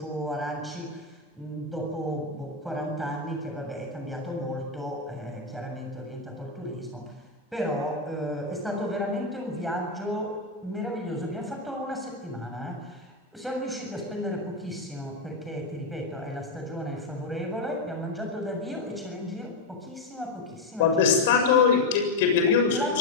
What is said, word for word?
Aranci dopo quaranta anni, che vabbè è cambiato molto, è chiaramente orientato al turismo, però eh, è stato veramente un viaggio meraviglioso. Abbiamo fatto una settimana, eh. siamo riusciti a spendere pochissimo perché, ti ripeto, è la stagione favorevole, abbiamo mangiato da Dio e c'era in giro pochissima, pochissima. Quando è stato, che, che periodo?